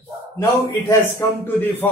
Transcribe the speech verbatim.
Now it has come to the form